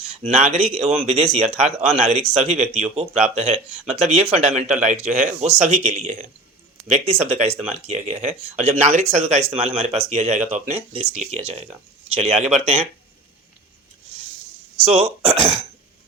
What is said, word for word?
नागरिक एवं विदेशी अर्थात अनागरिक सभी व्यक्तियों को प्राप्त है। मतलब ये फंडामेंटल राइट जो है वो सभी के लिए है। व्यक्ति शब्द का इस्तेमाल किया गया है और जब नागरिक शब्द का इस्तेमाल हमारे पास किया जाएगा तो अपने देश के लिए किया जाएगा। चलिए आगे बढ़ते हैं। सो so,